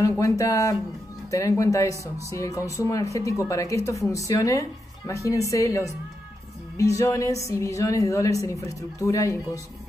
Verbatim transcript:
En cuenta, tener en cuenta eso, ¿sí? El consumo energético, para que esto funcione, imagínense los billones y billones de dólares en infraestructura y en